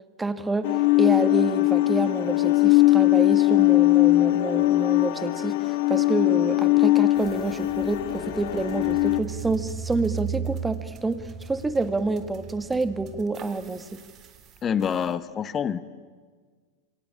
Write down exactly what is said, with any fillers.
quatre heures et aller vaquer à mon objectif, travailler sur mon, mon, mon, mon, mon objectif. Parce que euh, après quatre heures, maintenant, je pourrais profiter pleinement de ce truc sans, sans me sentir coupable. Donc, je pense que c'est vraiment important. Ça aide beaucoup à avancer. Eh ben, franchement,